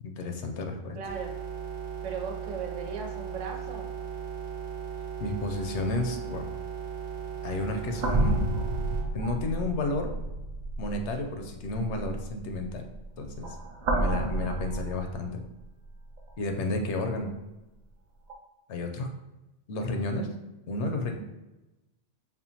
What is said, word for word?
Interesante respuesta. Claro, pero vos que venderías un brazo. Mis posesiones, bueno, hay unas que son, no tienen un valor monetario, pero sí tienen un valor sentimental. Entonces, me la, me la pensaría bastante. Y depende de qué órgano. Hay otro, los riñones, uno de los riñones.